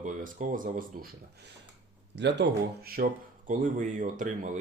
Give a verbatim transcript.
обов'язково завоздушена. Для того, щоб коли ви її отримали,